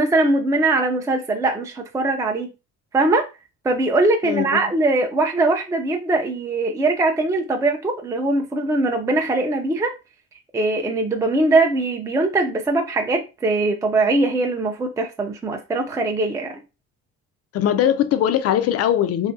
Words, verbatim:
مثلا مدمنة على مسلسل، لأ مش هاتفرّج عليه، فاهمة؟ فبيقول لك إن إمم. العقل واحدة، واحدة بيبدأ ي يرجع تاني لطبيعته، اللي هو المفروض إن ربنا خالقنا بيها، آآ إن الدوبامين ده بي بيُنتج بسبب حاجات طبيعية هي اللي المفروض تحصل، مش مؤثرات خارجية يعني. طب ما ده اللي كنت باقول لِك عليه في الأول، إن